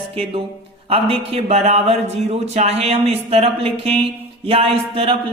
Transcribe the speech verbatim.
के दो। अब देखिए बराबर जीरो, चाहे हम इस तरफ लिखें या इस तरफ